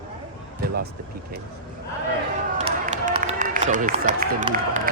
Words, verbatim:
They lost the P Ks. So it sucks to lose.